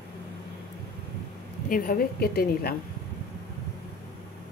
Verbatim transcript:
এইভাবে কেটে নিলাম।